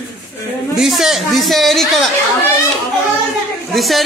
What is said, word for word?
Dice, dice Erika. Dice